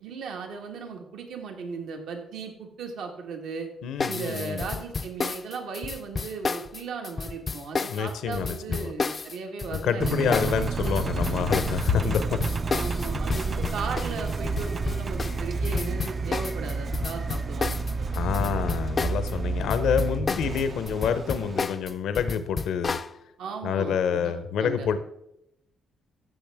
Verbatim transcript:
இல்ல. அது வந்து நமக்கு பிடிக்க மாட்டேங்குது. இந்த பஜ்ஜி, புட்டு சாப்பிடுறது, ம், இந்த ம், ம். ராகி சேமியா இதெல்லாம் வயிறு வந்து ஒரு ஃபில் ஆன மாரி இருக்கும். அத சாப்பிட்டா நிச்சயமா, வந்து நிச்சயமா. சரியாவே வரல கட்டுப்படி எனக்கு. ஆகலன்னு சொல்லுவாங்க நம்ம ஆளுங்க. அந்த மாரி. ஆமா. அது இந்த கார்ல போயிட்டு வரும்போது நமக்கு பெரிய எனர்ஜி தேவைப்படாது. அதுக்காக சாப்பிடுவோம். ஆ நல்லா சொன்னீங்க. அத முந்திரியிலேயே கொஞ்சம் வறுத்த முந்திரி, கொஞ்சம் மிளகு போட்டு ஆமா. அதில அதுதான் மிளகு அந்த போட்